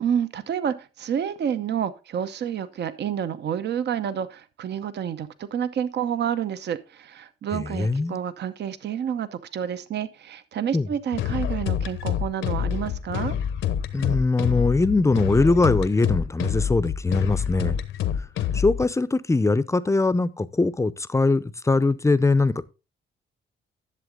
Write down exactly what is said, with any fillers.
うん、例えば、スウェーデンの氷水浴やインドのオイルうがいなど、国ごとに独特な健康法があるんです。へ文化や気候え。が関係しているのが特徴ですね。試してみたい海外の健康法などはありますか？うん、あの、インドのオイルガイは家でも試せそうで気になりますね。紹介するとき、やり方やなんか効果を使える伝える上で何か